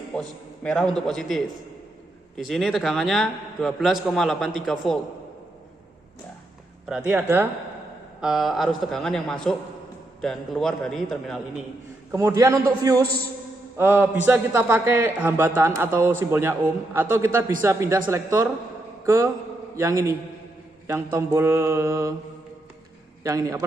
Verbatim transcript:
merah untuk positif. Di sini tegangannya dua belas koma delapan tiga volt. Ya, berarti ada uh, arus tegangan yang masuk dan keluar dari terminal ini. Kemudian untuk fuse uh, bisa kita pakai hambatan atau simbolnya ohm, atau kita bisa pindah selektor ke yang ini, yang tombol yang ini apa